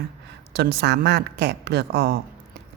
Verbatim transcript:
จนสามารถแกะเปลือกออก